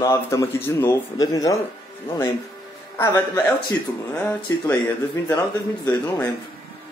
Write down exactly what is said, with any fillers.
nove, estamos aqui de novo. dois mil e dezenove? Não lembro. Ah, vai, vai, é o título, é o título aí. É dois mil e dezenove ou dois mil e dezoito, não lembro.